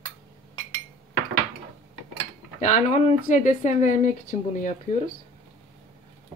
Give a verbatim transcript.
Yani onun içine desen vermek için bunu yapıyoruz.